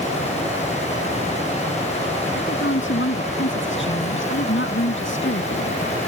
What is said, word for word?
I found some other princess charms I have not learned to speak.